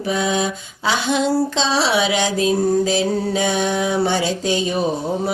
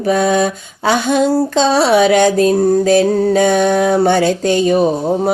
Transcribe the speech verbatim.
ಅಹಂಕಾರದಿಂದೆನ್ನ ಮರೆತೆಯೋ